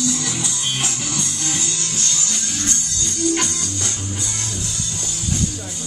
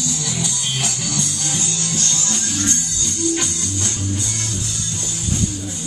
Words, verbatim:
(no speech)